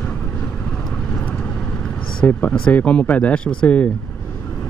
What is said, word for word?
Você, você como pedestre, você